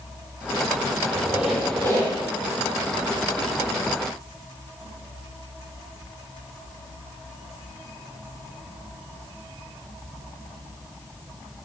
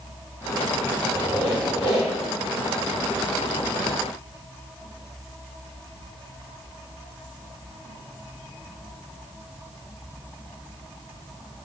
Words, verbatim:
(no speech)